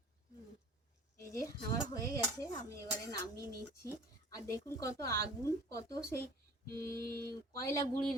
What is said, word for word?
এই যে আমার হয়ে গেছে, আমি এবারে নামিয়ে নিচ্ছি। আর দেখুন কত আগুন, কত সেই কয়লা গুঁড়ির